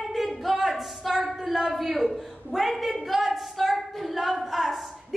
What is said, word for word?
When did God start to love you? When did God start to love us?